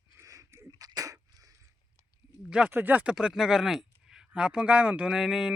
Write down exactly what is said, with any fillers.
जास्त जास्त प्रयत्न करणे. आपण काय म्हणतो, नाही नाही